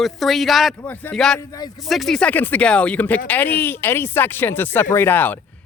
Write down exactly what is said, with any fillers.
Three, you got it. You got sixty seconds to go. You can pick any any section to separate out.